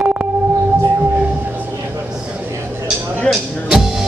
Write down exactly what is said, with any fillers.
You guys hear